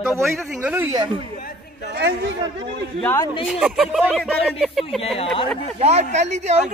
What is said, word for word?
तो वही तो सिंगल हुई है यार। नहीं यार पहली